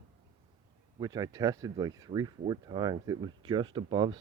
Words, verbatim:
which I tested like three, four times. It was just above